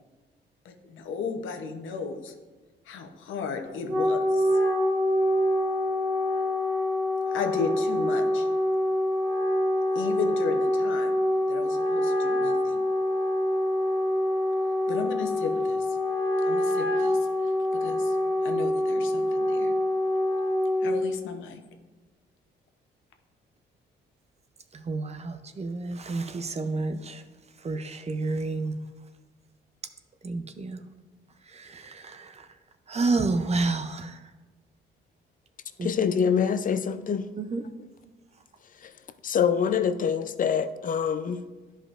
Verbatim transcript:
but nobody knows how hard it was. I did too much, even during the time that I was supposed to do nothing. But I'm going to sit with this. I'm going to sit with this because I know that there's something there. I release my mic. Wow, Judah, thank you so much for sharing. Thank you. Oh, wow. Cynthia, may I say something? Mm-hmm. So one of the things that um,